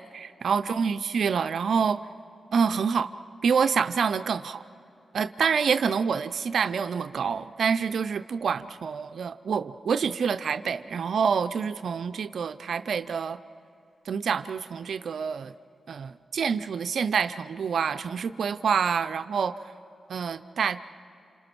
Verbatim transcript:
然后终于去了，然后嗯很好，比我想象的更好。呃，当然也可能我的期待没有那么高，但是就是不管从呃我我只去了台北，然后就是从这个台北的怎么讲，就是从这个呃建筑的现代程度啊、城市规划啊，然后呃大